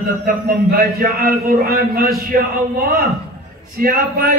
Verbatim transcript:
Tetap membaca Al-Quran, Masya Allah. Siapa